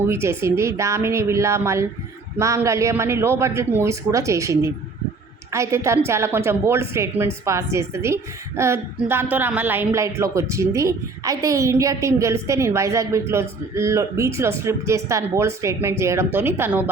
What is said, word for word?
Movie చేసింది. Damini, villa, మల్ మాంగళ్యం అని లో బడ్జెట్ మూవీస్ కూడా చేసింది. అయితే తను చాలా కొంచెం బోల్డ్ స్టేట్మెంట్స్ పాస్ చేస్తుంది. దాంతో ఆమె లైమ్ లైట్లోకి వచ్చింది. అయితే ఇండియా టీం గెలిస్తే నేను వైజాగ్ బీచ్లో బీచ్లో స్ట్రిప్ చేస్తాను బోల్డ్ స్టేట్మెంట్ చేయడంతో తను